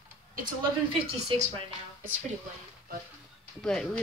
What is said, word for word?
It's eleven fifty-six right now. It's pretty late, but... But we